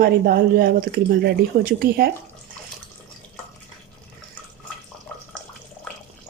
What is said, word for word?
हमारी दाल जो है वो तकरीबन रेडी हो चुकी है।